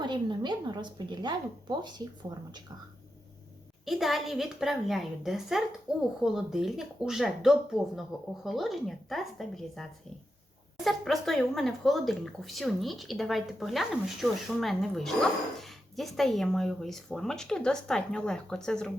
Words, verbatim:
рівномірно розподіляю по всіх формочках. І далі відправляю десерт у холодильник уже до повного охолодження та стабілізації. Десерт простоїв у мене в холодильнику всю ніч, і давайте поглянемо, що ж у мене вийшло. Дістаємо його із формочки, достатньо легко це зробити.